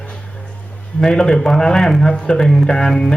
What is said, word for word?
ในระเบียบวาระแรกครับจะเป็นการ